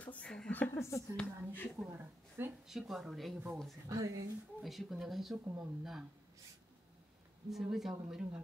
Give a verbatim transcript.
컸어. 저희 많이 씻고 와라. 네? 씻고 와라. 우리 애기 보고 오세요. 아, 예. 씻고 내가 해줄 거면 없나? 설거지하고 뭐 이런 거